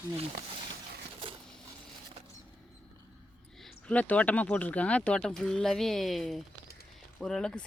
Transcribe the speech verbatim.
ஃபுல்லாக தோட்டமாக போட்டிருக்காங்க. தோட்டம் ஃபுல்லாகவே ஓரளவுக்கு